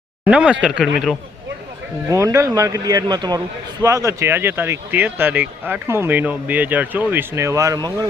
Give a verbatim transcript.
નમસ્કાર ખેડૂત મિત્રો, ગોંડલ માર્કેટ યાર્ડમાં તમારું સ્વાગત છે। આજે તારીખ તેર તારીખ આઠમો મહિનો બે હજાર ચોવીસ ને વાર મંગળવાર।